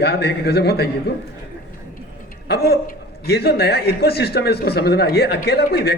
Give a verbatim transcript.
याद है कि गजब होता है ये तो। अब ये जो नया इकोसिस्टम है इसको समझना, ये अकेला कोई